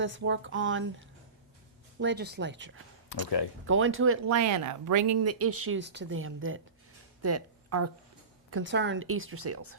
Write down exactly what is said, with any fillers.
Let's work on legislature. Okay. Going to Atlanta, bringing the issues to them that that are concerned Easter seals.